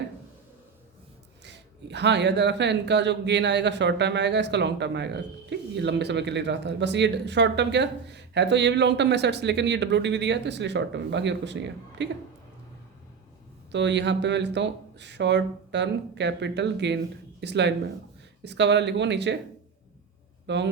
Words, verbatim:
हाँ याद रखना, इनका जो गेन आएगा शॉर्ट टर्म आएगा, इसका लॉन्ग टर्म आएगा, ठीक। ये लंबे समय के लिए रहा था, बस ये शॉर्ट टर्म क्या है, तो ये भी लॉन्ग टर्म एसेट्स, लेकिन ये डब्ल्यू टी भी दिया है तो इसलिए शॉर्ट टर्म, बाकी और कुछ नहीं है, ठीक है। तो यहाँ पे मैं लिखता हूँ शॉर्ट टर्म कैपिटल गेन इस लाइन में, इसका वाला लिखूँगा नीचे लॉन्ग